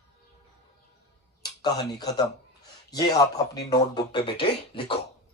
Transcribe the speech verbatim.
कहानी खत्म। ये आप अपनी नोटबुक पे बेटे लिखो।